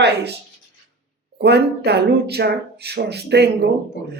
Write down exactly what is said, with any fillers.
Quanta lucha sostengo